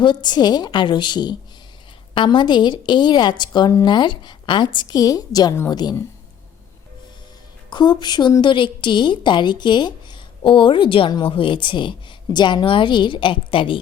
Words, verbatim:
হচ্ছে আরশি। আমাদের এই রাজকন্যার আজকে জন্মদিন। খুব সুন্দর একটি তারিখে ওর জন্ম হয়েছে, জানুয়ারির এক তারিখ।